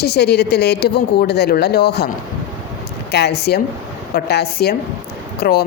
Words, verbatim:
ശരീരത്തിൽ ഏറ്റവും കൂടുതലുള്ള ലോഹം കാൽസ്യം, പൊട്ടാസ്യം, ക്രോമിയം